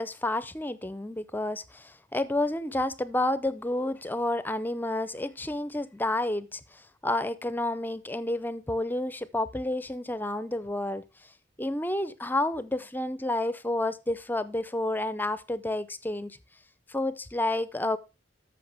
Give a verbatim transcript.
was fascinating because it wasn't just about the goods or animals, it changes diets, uh, economic, and even pollution, populations around the world. Image how different life was differ before and after the exchange. Foods like uh,